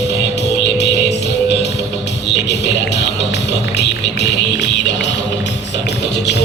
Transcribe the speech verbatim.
बोले मेरे संग लेके तेरा नाम भक्ति में तेरी ही रहा हूँ सब कुछ छोड़